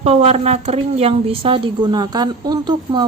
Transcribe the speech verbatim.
pewarna kering yang bisa digunakan untuk